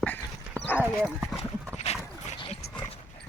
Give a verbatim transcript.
I am.